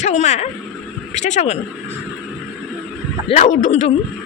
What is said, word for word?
ठावमा फिथा सावगोन लावदुम दुम